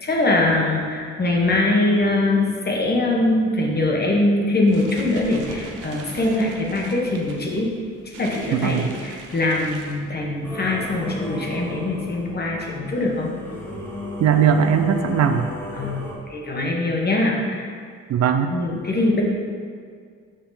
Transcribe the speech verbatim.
Chắc là ngày mai, ơ, sẽ, ưm, phải nhờ em thêm một chút nữa để, ờ, xem lại cái bài thuyết trình của chị ấy. Chắc là chị sẽ phải Vâng. làm thành file xong rồi chị gửi cho em để mình xem qua chị một chút được không? Dạ được ạ, em rất sẵn lòng. Ờ, thế cảm ơn em nhiều nhá. Vâng. Ừm, thế thì bây